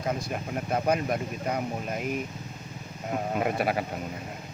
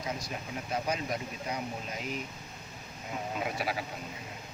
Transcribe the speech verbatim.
Kalau sudah penetapan baru kita mulai uh, merencanakan bangunan.